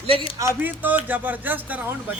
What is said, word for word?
लेकिन अभी तो जबरदस्त राउंड बचा।